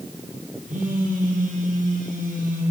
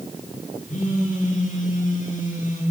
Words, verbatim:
(no speech)